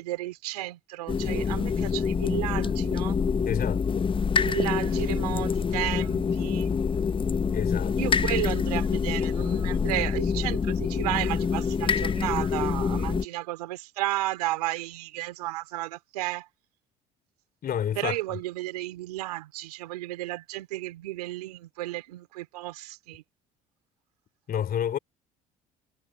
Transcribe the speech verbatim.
vedere il centro, cioè a me piacciono i villaggi, no? Esatto. Villaggi remoti, templi. Esatto. Io quello andrei a vedere, non mi andrei. Il centro sì, ci vai, ma ci passi una giornata, mangi una cosa per strada, vai, che ne so, a una sala da tè. No, Però io infatti. voglio vedere i villaggi, cioè voglio vedere la gente che vive lì, in quelle- in quei posti. No, sono